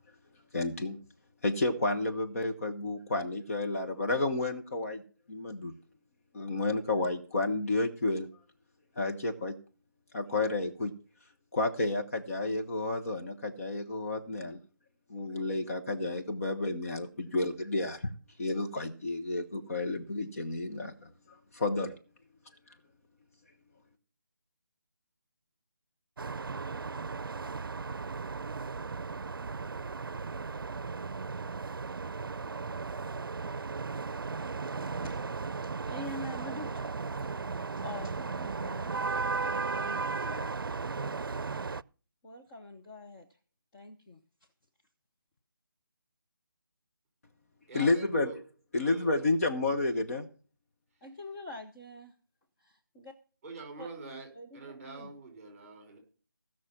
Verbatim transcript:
kenting e che kwan le be ko bu kwan ni cho la ra ra ga ngwen ka wai ma dut ngwen ka wai kwan dio chwel a che ko a ko re ku kwa ke ya ka ja ye ko do na ka ja ye ko od ne le ka ka ja ye ko be be ne al ku chwel ke dia ye ko ko ye ko ko le bi che ngi nga ka fodol Welcome and go ahead. Thank you. Elizabeth Elizabeth din cham mo de gadan I can go right. Get. Oh, yeah, I'm not that. I don't know.